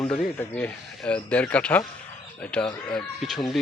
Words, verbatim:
boundary, এটাকে দেড় কাঠা, এটা পিছন দিয়ে